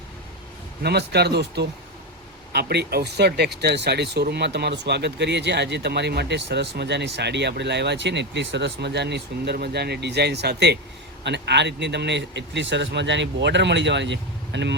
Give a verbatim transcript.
નમસ્કાર દોસ્તો, આપણી અવસર ટેક્સટાઇલ સાડી શોરૂમમાં તમારું સ્વાગત કરીએ છીએ. આજે તમારી માટે સરસ મજાની સાડી આપણે લાવ્યા છીએ ને એટલી સરસ મજાની સુંદર મજાની ડિઝાઇન સાથે, અને આ રીતની તમને એટલી સરસ મજાની બોર્ડર મળી જવાની છે. અને